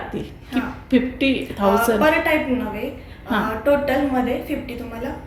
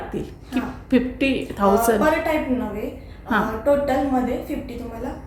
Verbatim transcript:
की fifty thousand per type नव्हे, total मध्ये फिफ्टी तुम्हाला